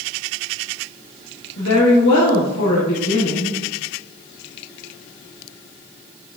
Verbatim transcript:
Very well for a beginning.